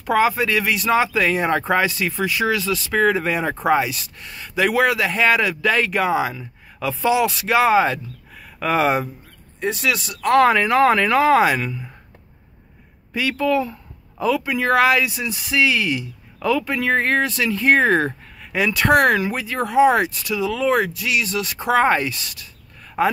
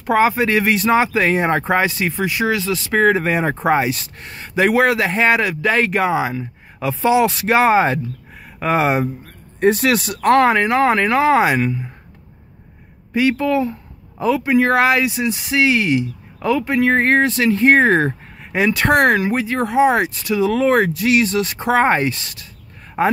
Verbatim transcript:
prophet, if he's not the Antichrist, he for sure is the spirit of Antichrist. They wear the hat of Dagon, a false god. Uh, it's just on and on and on. People, open your eyes and see. Open your ears and hear. And turn with your hearts to the Lord Jesus Christ.